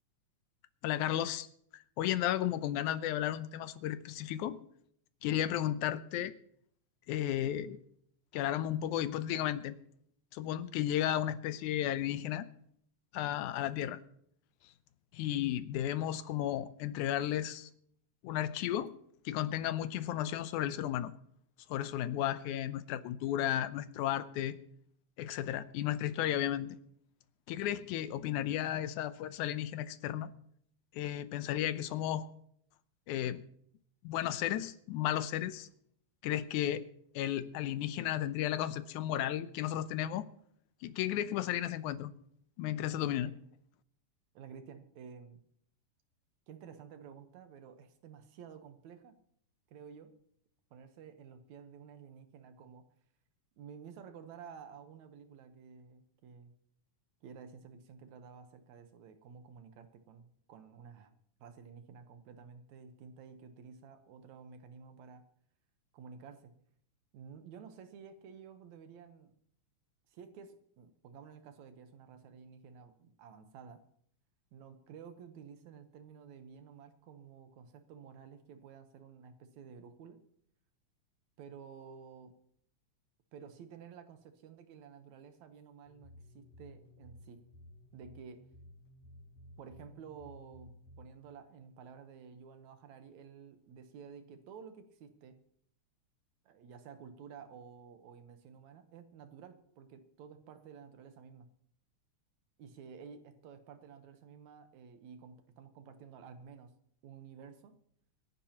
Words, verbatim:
Hola Carlos, hoy andaba como con ganas de hablar un tema súper específico. Quería preguntarte eh, que habláramos un poco hipotéticamente. Supón que llega una especie alienígena a, a la Tierra y debemos como entregarles un archivo que contenga mucha información sobre el ser humano, sobre su lenguaje, nuestra cultura, nuestro arte, etcétera, y nuestra historia, obviamente. ¿Qué crees que opinaría esa fuerza alienígena externa? Eh, ¿pensaría que somos eh, buenos seres, malos seres? ¿Crees que el alienígena tendría la concepción moral que nosotros tenemos? ¿Qué, qué crees que pasaría en ese encuentro? Me interesa tu opinión. Hola Cristian, Eh, qué interesante pregunta, pero es demasiado compleja, creo yo, ponerse en los pies de una alienígena como... Me, me hizo recordar a, a una película que, que, que era de ciencia ficción que trataba acerca de eso, de cómo comunicarte con, con una raza alienígena completamente distinta y que utiliza otro mecanismo para comunicarse. N- Yo no sé si es que ellos deberían, si es que es, pongámonos en el caso de que es una raza alienígena avanzada, no creo que utilicen el término de bien o mal como conceptos morales que puedan ser una especie de brújula, pero, pero sí tener la concepción de que la naturaleza bien o mal no existe en sí, de que, por ejemplo, poniéndola en palabras de Yuval Noah Harari, él decía de que todo lo que existe, eh, ya sea cultura o, o invención humana, es natural, porque todo es parte de la naturaleza misma. Y si e- esto es parte de la naturaleza misma, eh, y com- estamos compartiendo al, al menos un universo,